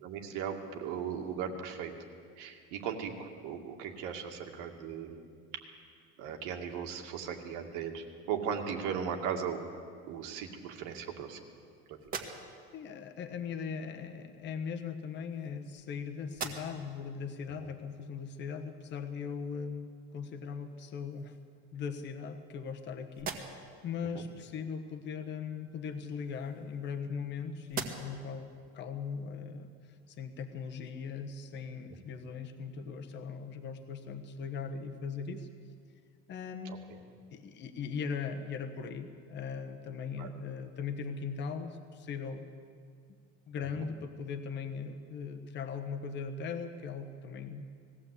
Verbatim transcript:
Para mim seria o o lugar perfeito. E contigo, o o que é que achas acerca de, aqui a nível se fosse aqui a dez, ou quando tiver uma casa, o o sítio preferencial para si para ti? Sim, a a minha ideia é é a mesma também, é sair da cidade, da cidade, da confusão da cidade, apesar de eu, hum, considerar uma pessoa da cidade, que eu gosto de estar aqui, mas Uhum. possível poder, hum, poder desligar em breves momentos e com cal calmo, eh, sem tecnologia, sem televisões, computadores, telemóveis, gosto bastante de desligar e fazer isso. Hum, Ok, e e e era e era por aí. Ah, também, claro. ah, também ter um quintal, se possível Uhum. grande, para poder também, eh, eh, tirar alguma coisa da terra, que é algo que também